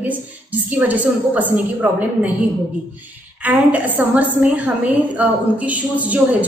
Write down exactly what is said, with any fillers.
जिसकी वजह से उनको पसीने की प्रॉब्लम नहीं होगी। एंड समर्स में हमें उनकी शूज जो है